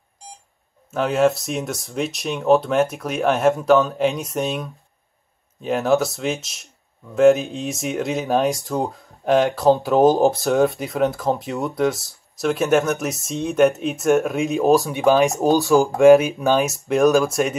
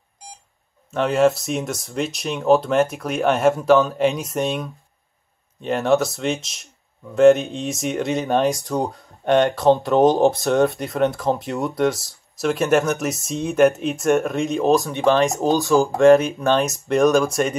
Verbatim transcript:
Now you have seen the switching automatically. I haven't done anything. Yeah, another switch. Very easy, really nice to uh, control, observe different computers. So we can definitely see that it's a really awesome device. Also very nice build. I would say